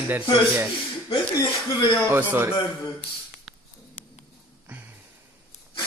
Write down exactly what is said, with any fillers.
się. Weź mnie, kurde, ja mam nerwy.